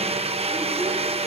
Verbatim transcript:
(no speech)